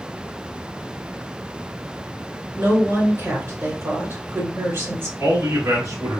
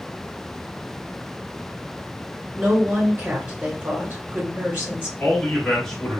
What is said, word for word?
No one cat, they thought, could nurse his. All the events would